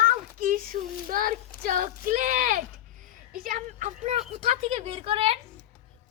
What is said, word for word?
কি সুন্দর চকলেট! এই যে আপনারা কোথা থেকে বের করেন?